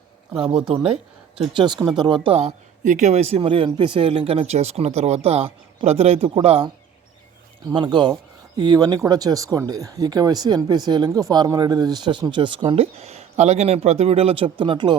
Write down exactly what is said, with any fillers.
రాబోతున్నాయి. చెక్ చేసుకున్న తర్వాత ఈకేవైసీ మరియు ఎన్పిసిఐ లింక్ అనేది చేసుకున్న తర్వాత ప్రతి రైతు కూడా మనకు ఇవన్నీ కూడా చేసుకోండి. EKYC, NPCI link, farmer ID registration చేసుకోండి. అలాగే నేను ప్రతి వీడియోలో చెప్తున్నట్లు